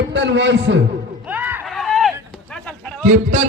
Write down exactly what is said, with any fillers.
captain vice captain